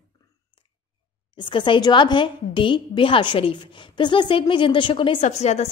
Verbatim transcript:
इसका सही जवाब है डी, बिहार शरीफ। पिछले सेट में जिन दर्शकों ने सबसे ज्यादा